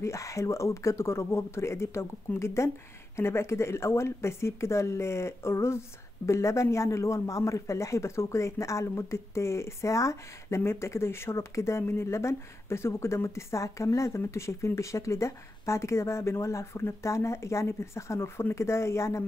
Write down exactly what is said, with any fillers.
طريقه حلوه قوي بجد، جربوها بالطريقه دي بتعجبكم جدا. هنا بقى كده الاول بسيب كده الرز باللبن يعني اللي هو المعمر الفلاحي، بسيبه كده يتنقع لمده ساعه. لما يبدا كده يشرب كده من اللبن بسيبه كده مده ساعه كامله زي ما انتم شايفين بالشكل ده. بعد كده بقى بنولع الفرن بتاعنا، يعني بنسخن الفرن كده يعني